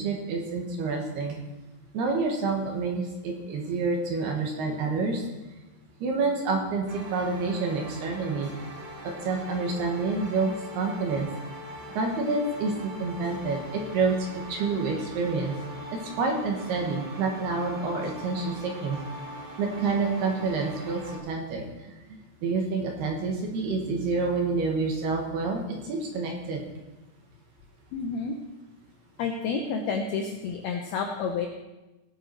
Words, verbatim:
Relationship is interesting. Knowing yourself makes it easier to understand others. Humans often seek validation externally, but self understanding builds confidence. Confidence isn't invented, it grows through experience. It's quiet and steady, not loud or attention seeking. That kind of confidence feels authentic. Do you think authenticity is easier when you know yourself well? It seems connected. Mhm. I think authenticity and self